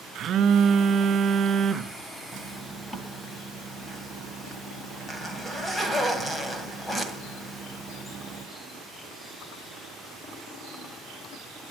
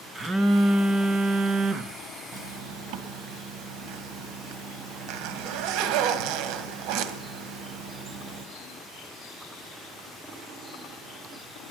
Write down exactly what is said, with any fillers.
(no speech)